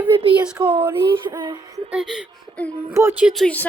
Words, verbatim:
wybije z koli, bocie coś za